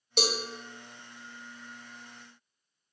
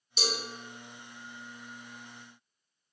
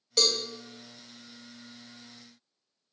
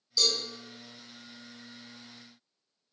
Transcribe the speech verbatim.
(no speech)